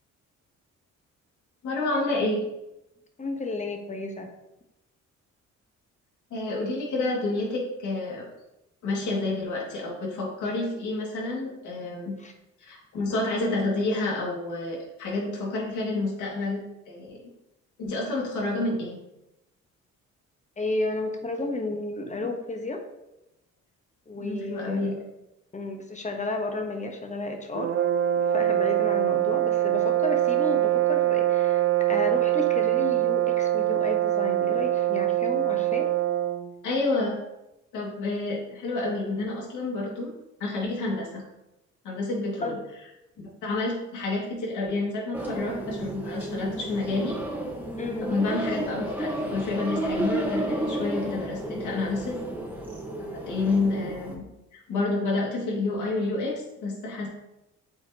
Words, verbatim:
مرة عاملة ايه؟ الحمد لله كويسة. آه قوليلي كده دنيتك آه ماشية ازاي دلوقتي او بتفكري في ايه مثلا آم، كورسات عايزة تاخديها او آه، حاجات بتفكري فيها للمستقبل آه انتي اصلا متخرجة من ايه؟ أيوة أنا متخرجة من علوم فيزياء و مم، حلوة قوي. مم، بس شغالة برا المجال، شغالة اتش ار. فبعيدا عن الموضوع، بس بفكر اسيبه وبفكر اروح للكارير اليو اكس واليو اي ديزاين. ايه رأيك فيه؟ عارفاهم؟ عارفاه. ايوه. طب آه، حلوة قوي ان انا اصلا برضو انا خريجة هندسة هندسة بترول. بس عملت حاجات كتير قوي يعني من ساعة ما اتخرجت عشان ما اشتغلتش في مجالي. فكنت بعمل حاجات بقى مختلفة، كل شوية بدرس حاجة مرة درست شوية كده درست داتا اناليسز. بعدين آه، برضو بدأت في اليو اي واليو اكس بس حسيت